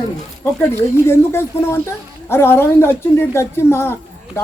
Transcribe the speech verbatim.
ఒక్కటి ఇది ఎందుకు వేసుకున్నాం అంటే అరే అరవింద్ వచ్చింది ఇక్కడికి వచ్చి మా